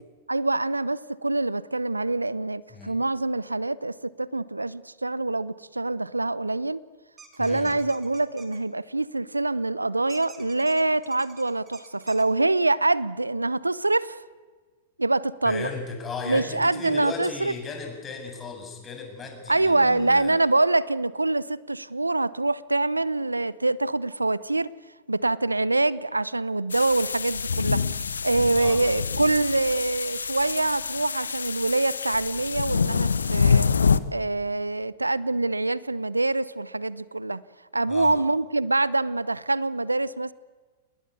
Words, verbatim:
ايوه، انا بس كل اللي بتكلم عليه لان في مم. معظم الحالات الستات ما بتبقاش بتشتغل، ولو بتشتغل دخلها قليل. فاللي انا مم. عايزه اقوله لك ان هيبقى في سلسله من القضايا لا تعد ولا تحصى، فلو هي قد انها تصرف يبقى تضطر. فهمتك. اه يعني مش انت قد بتدي انها دلوقتي تصرف. جانب تاني خالص، جانب مادي ايوه، لل لان انا بقول لك ان كل ست شهور هتروح تعمل ت- تاخد الفواتير بتاعه العلاج عشان والدواء والحاجات دي كلها. آه، اه كل شويه هتروح عشان الولايه التعليميه وإنها، آه، تقدم للعيال في المدارس والحاجات دي كلها. ابوهم اه ممكن بعد ما دخلهم مدارس مثلا